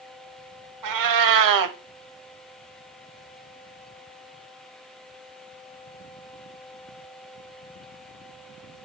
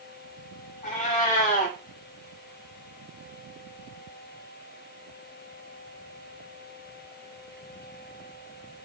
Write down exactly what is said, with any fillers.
(no speech)